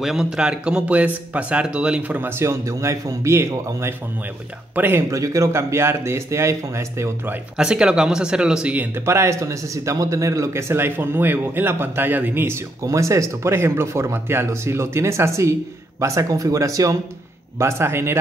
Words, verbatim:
Voy a mostrar cómo puedes pasar toda la información de un iPhone viejo a un iPhone nuevo ya. Por ejemplo, yo quiero cambiar de este iPhone a este otro iPhone. Así que lo que vamos a hacer es lo siguiente. Para esto necesitamos tener lo que es el iPhone nuevo en la pantalla de inicio. ¿Cómo es esto? Por ejemplo, formatearlo. Si lo tienes así, vas a configuración, vas a generar